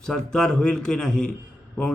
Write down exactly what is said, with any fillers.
सत्कार होईल की नाही